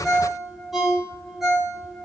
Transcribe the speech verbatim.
(no speech)